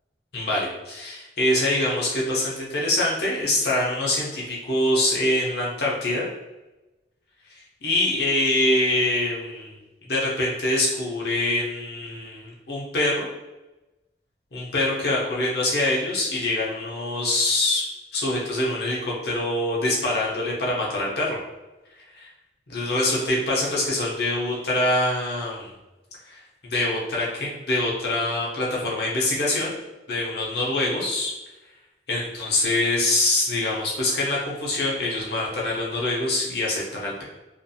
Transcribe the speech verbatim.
Vale. Esa digamos que es bastante interesante. Están unos científicos en la Antártida y eh, de repente descubren un perro, un perro que va corriendo hacia ellos y llegan unos sujetos en un helicóptero disparándole para matar al perro. Entonces resulta y pasa pues que son de otra, de otra, ¿qué? De otra plataforma de investigación, de unos noruegos. Entonces, digamos pues que en la confusión ellos matan a los noruegos y aceptan al perro.